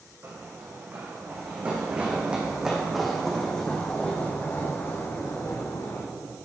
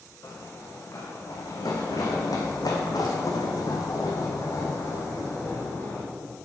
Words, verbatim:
(no speech)